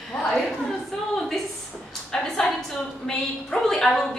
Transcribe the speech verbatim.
Why? So this, I've decided to make, probably I will